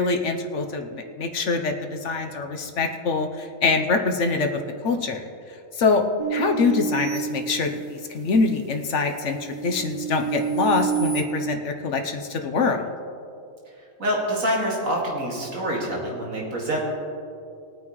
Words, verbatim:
really integral to ma- make sure that the designs are respectful and representative of the culture. So, how do designers make sure that these community insights and traditions don't get lost when they present their collections to the world? Well, designers often use storytelling when they present